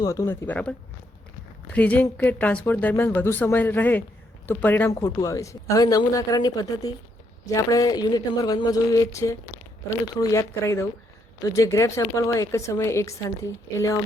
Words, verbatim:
હોતું નથી, બરાબર. ફ્રીઝિંગ કે ટ્રાન્સપોર્ટ દરમિયાન વધુ સમય રહે તો પરિણામ ખોટું આવે છે. હવે નમૂનાકરણની પદ્ધતિ જે આપણે યુનિટ નંબર વનમાં જોયું એ જ છે, પરંતુ થોડું યાદ કરાવી દઉં તો જે ગ્રેપ સેમ્પલ હોય એક જ સમયે એક સ્થાનથી એ લેવામાં